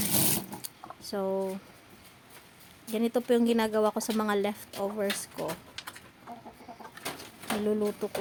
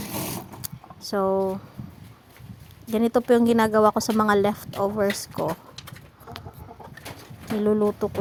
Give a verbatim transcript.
So, ganito po yung ginagawa ko sa mga leftovers ko. Niluluto ko